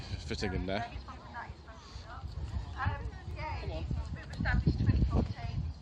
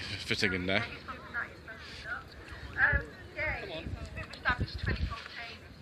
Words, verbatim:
fitting in there.